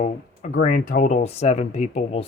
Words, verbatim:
a grand total of seven people will